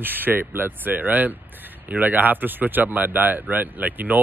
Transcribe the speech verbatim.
shape, let's say, right? You're like, I have to switch up my diet, right? Like, you know